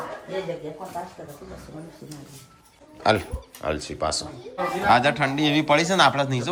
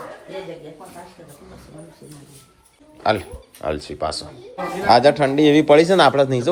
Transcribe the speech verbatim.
હાલ હાલ છે પાછા આજે ઠંડી એવી પડી છે ને આપણે નહીં